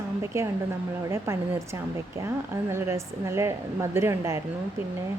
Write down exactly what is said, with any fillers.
ചാമ്പയ്ക്ക കണ്ടു നമ്മളവിടെ, പനിനീർ ചാമ്പയ്ക്ക. അത് നല്ല രസം, നല്ല മധുരം ഉണ്ടായിരുന്നു. പിന്നെ